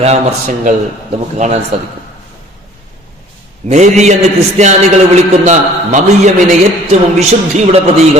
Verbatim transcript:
പരാമർശങ്ങൾ നമുക്ക് കാണാൻ സാധിക്കും. മേരി എന്ന് ക്രിസ്ത്യാനികൾ വിളിക്കുന്ന മറിയമിനെ ഏറ്റവും വിശുദ്ധിയുടെ പ്രതീകം